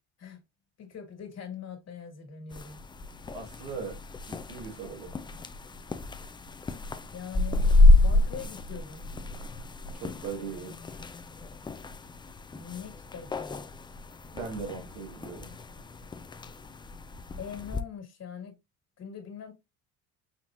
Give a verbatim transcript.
Bir köprüde kendime atmaya hazırlanıyorum. Aslı, ciddi bir soru. Yani bankaya gidiyorum. Çok da iyi. Ne kitabı? Ben de bankaya gidiyorum. E ne olmuş yani? Günde bilmem